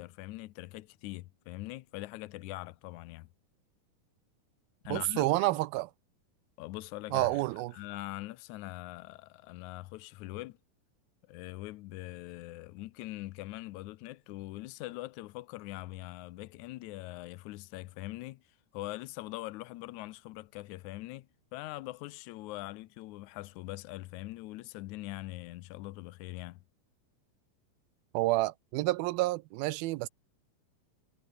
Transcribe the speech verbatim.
فاهمني، التراكات كتير فاهمني، فدي حاجة ترجع لك طبعا يعني. انا عن بص هو انا فكر. بص اقول لك على اه حاجة. قول قول. انا عن نفسي انا انا اخش في الويب. آه، ويب، آه، ممكن كمان يبقى دوت نت، ولسه دلوقتي بفكر يعني يا باك اند يا يا فول ستاك فاهمني. هو لسه بدور، الواحد برضه ما عندوش خبرة كافية فاهمني، فانا بخش على اليوتيوب وببحث وبسأل فاهمني، ولسه الدنيا يعني ان شاء الله تبقى خير يعني. هو اللي انت بتقوله ده ماشي، بس